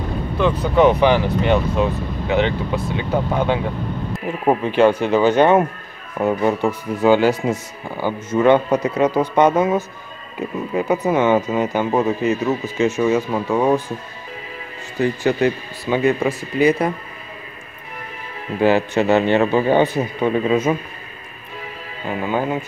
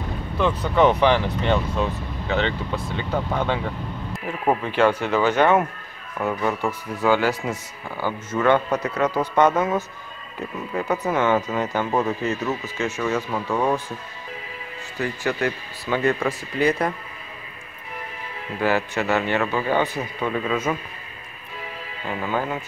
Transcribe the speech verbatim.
Toks, sakau, fainas, mielas ausas. Gal reiktų pasilikti tą padangą. Ir kuo puikiausiai davažiavom. O dabar toks vizualesnis apžiūra patikra tos padangos. Kaip, kaip atsimenat, ten buvo tokie įtrūkus, kai aš jau jas montavausi. Štai čia taip smagiai prasiplėtė. Bet čia dar nėra blogiausia, toli gražu. Einam, einam.